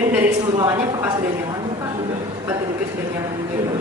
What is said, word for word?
Dari seluruh ruangannya apakah sudah nyaman Pak? Tempat duduknya sudah nyaman juga?